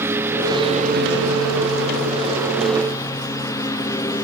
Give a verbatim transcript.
(no speech)